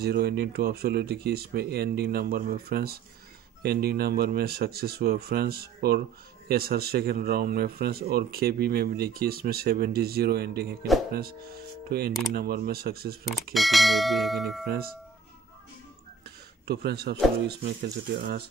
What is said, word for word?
Zero ending to absolute देखिए इसमें ending number में फ्रेंड्स, एंडिंग नंबर में सक्सेस हुआ फ्रेंड्स, और एस आर सेकेंड राउंड में फ्रेंड्स, और के पी में भी देखिए इसमें सेवेंटी जीरो एंडिंग है कि नहीं फ्रेंड्स, तो एंडिंग नंबर में सक्सेस फ्रेंड्स के पी में भी है कि नहीं फ्रेंड्स। तो फ्रेंड्स आप सब लोग इसमें खेल सकते हैं। आज